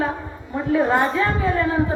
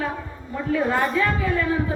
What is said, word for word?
म्हटले राजा गेल्यानंतर